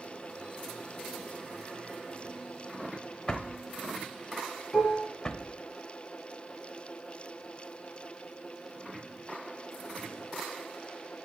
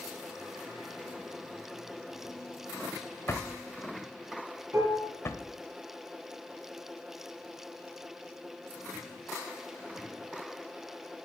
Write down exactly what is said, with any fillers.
(no speech)